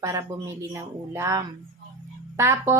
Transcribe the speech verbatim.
para bumili ng ulam. Tapos,